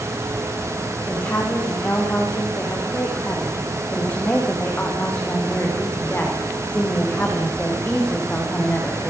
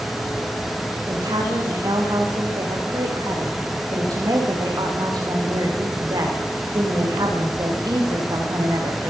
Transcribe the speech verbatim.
Compassion is no helping for unhurt heaven, it is most that they ought not to endure even to death, seeing the inhabitants then easily shall come never to